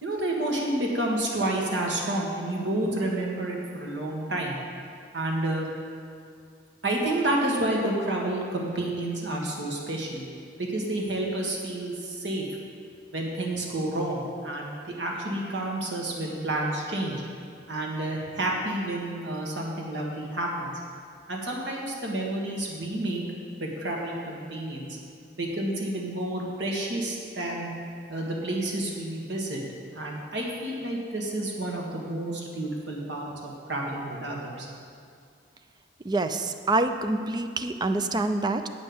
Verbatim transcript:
You know, the emotion becomes twice as strong. We both remember it for a long time. And uh, I think that is why the travel companions are so special because they help us feel safe when things go wrong and they actually calms us when plans change and uh, happy when uh, something lovely happens. And sometimes the memories we make with travel companions becomes even more precious than uh, the places we visit. And I feel like this is one of the most beautiful parts of traveling with others. Yes, I completely understand that.